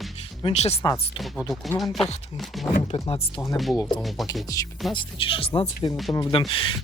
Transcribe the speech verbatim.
Він шістнадцятого по документах, там, по-моєму, п'ятнадцятого не було в тому пакеті. Чи п'ятнадцятий, чи шістнадцятий, ну то ми будемо